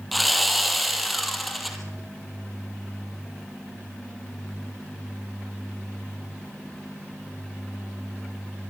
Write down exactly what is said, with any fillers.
(no speech)